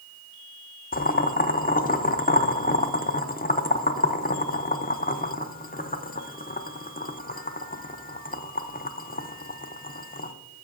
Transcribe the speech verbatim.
(no speech)